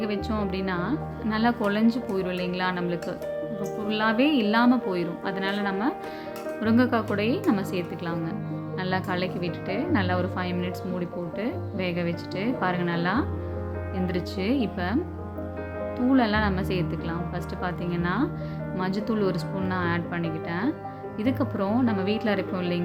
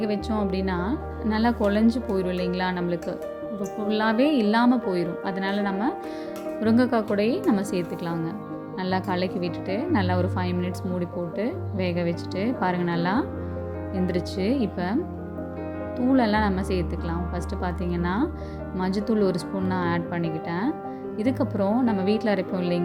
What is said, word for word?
வச்சோம் அப்படின்னா நல்லா குழஞ்சி போயிடும் இல்லைங்களா, நம்மளுக்கு ஃபுல்லாகவே இல்லாமல் போயிடும். அதனால் நம்ம முருங்கைக்காய் கூடயே நம்ம சேர்த்துக்கலாங்க. நல்லா கலக்கி விட்டுட்டு நல்லா ஒரு ஃபைவ் மினிட்ஸ் மூடி போட்டு வேக வச்சுட்டு பாருங்கள் நல்லா எந்திரிச்சு. இப்போ தூளெல்லாம் நம்ம சேர்த்துக்கலாம். ஃபஸ்ட்டு பார்த்திங்கன்னா மஞ்சத்தூள் ஒரு ஸ்பூன் நான் ஆட் பண்ணிக்கிட்டேன். இதுக்கப்புறம் நம்ம வீட்டில் அரைப்போம் இல்லைங்க